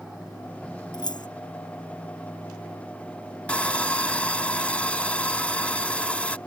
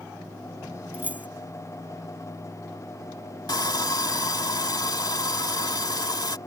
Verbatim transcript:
(no speech)